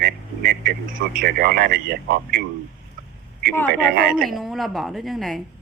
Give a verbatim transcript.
เน็ตเน็ตเต็มสุดเลยเดี๋ยวรายละเอียดพอพิมพ์พิมพ์ไปได้ไล่แต่หนูเราบอกหรือยังไง